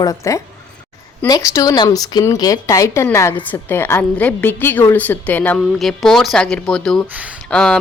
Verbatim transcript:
ಕೊಡುತ್ತೆ. ನೆಕ್ಸ್ಟು ನಮ್ಮ ಸ್ಕಿನ್ಗೆ ಟೈಟನ್ ಆಗಿಸುತ್ತೆ, ಅಂದರೆ ಬಿಗಿಗೊಳಿಸುತ್ತೆ. ನಮಗೆ ಪೋರ್ಸ್ ಆಗಿರ್ಬೋದು,